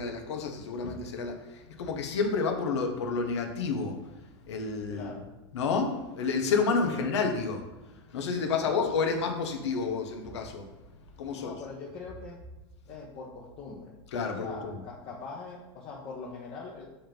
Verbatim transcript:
de las cosas y seguramente será la... Es como que siempre va por lo, por lo negativo, el, ¿no? El, el ser humano en general, digo. No sé si te pasa a vos o eres más positivo vos en tu caso. ¿Cómo sos? No, pero yo creo que eh, por costumbre. Claro, o sea, por costumbre. Ca capaz, o sea, por lo general,